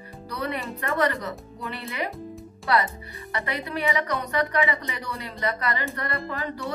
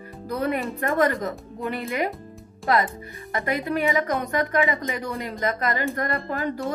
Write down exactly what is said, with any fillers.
दोन एम चा वर्ग गुणिले पाच। आता इथे मी याला कंसात का टाकलंय दोन एम ला, कारण जर आपण दोन